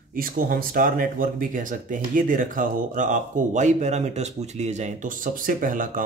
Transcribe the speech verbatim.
इसको हम star network भी कह सकते हैं, ये दे रखा हो और आपको वाई पैरामीटर्स पूछ लिए जाएं तो सबसे पहला काम